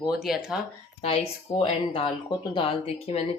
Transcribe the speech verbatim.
धो दिया था राइस को एंड दाल को। तो दाल देखिए मैंने